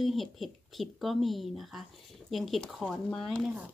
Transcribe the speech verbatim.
คือเห็ดเผ็ดผิดก็มีนะคะอย่างเห็ดขอนไม้เนี่ยค่ะ